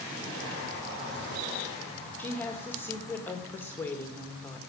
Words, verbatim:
She has the secret of persuading him, thought